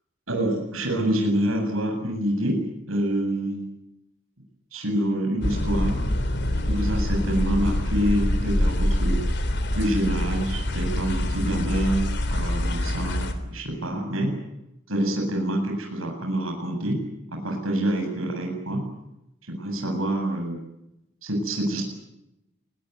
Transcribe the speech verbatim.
Alors, cher ami, j'aimerais avoir une idée euh, sur une histoire qui vous a certainement marqué peut-être à votre plus jeune âge, peut-être en de grand-mère, adolescent, je ne sais pas, mais vous avez certainement quelque chose à, à me raconter, à partager avec, euh, avec moi. J'aimerais savoir euh, cette, cette histoire.